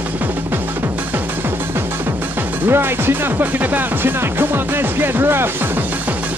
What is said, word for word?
Right, enough fucking about tonight. Come on, let's get rough.